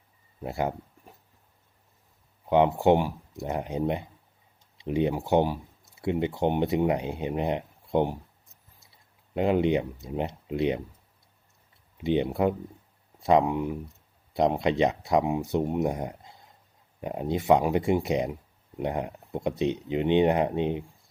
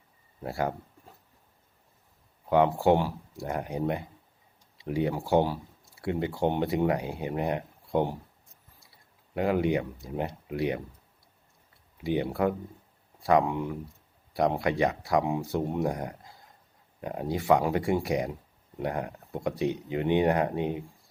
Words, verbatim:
นะครับความคมนะฮะเห็นไหมเหลี่ยมคมขึ้นไปคมไปถึงไหนเห็นไหมฮะคมแล้วก็เหลี่ยมเห็นไหมเหลี่ยมเหลี่ยมเขาทำทำขยักทำซุ้มนะฮะอันนี้ฝังไปครึ่งแขนนะฮะปกติอยู่นี่นะฮะนี่